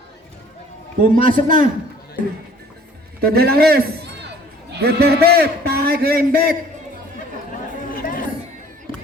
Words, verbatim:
Pumasok na. To De La Hez. Good for bet. Para kay Imbet.